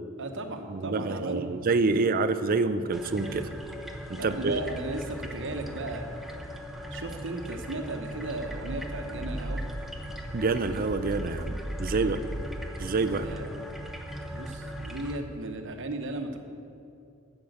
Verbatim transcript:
آه طبعا طبعا بقى اكيد. زي ايه، عارف، زي ام كلثوم كده. انت ب... لا ده انا لسه كنت جاي لك بقى. شفت انت سمعت قبل كده الاغنيه بتاعت جانا الهوى؟ جانا الهوى، جانا يا عم، ازاي بقى، ازاي بقى؟ يا بص، ديت من الاغاني اللي انا مت...